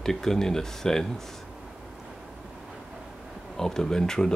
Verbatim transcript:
taken in the sense of the ventral